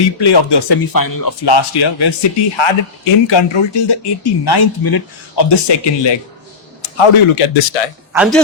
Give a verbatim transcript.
replay of the semi-final of last year where City had it in control till the eighty-ninth minute of the second leg. How do you look at this tie? I'm just